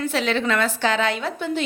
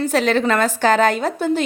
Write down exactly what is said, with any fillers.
Friends ಎಲ್ಲರಿಗೂ ನಮಸ್ಕಾರ. ಇವತ್ತು ಬಂದು